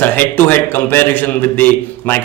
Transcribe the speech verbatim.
the head-to-head comparison with the Microsoft